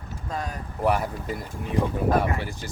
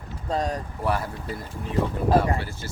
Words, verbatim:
Uh, well, I haven't been in New York in a while, okay. But it's just